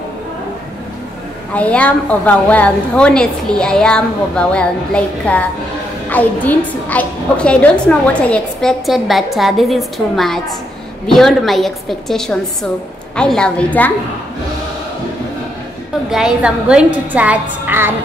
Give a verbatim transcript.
I am overwhelmed. Honestly, I am overwhelmed. Like, uh, I didn't, I, okay, I don't know what I expected, but uh, this is too much. Beyond my expectations, so I love it, huh? So guys, I'm going to touch an